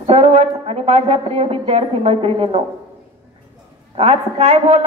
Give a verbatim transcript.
सर्वच आणि माझ्या प्रिय विद्यार्थी मैत्रिणींनो, आज काय बोल